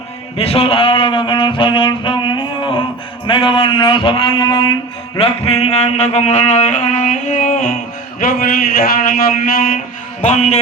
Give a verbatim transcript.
విశ్వధారగగన సదర్శం మెఘవర్ణ సమాగమం లక్ష్మీకాంతకమలనయనం జగదీశానగమ్యం వందే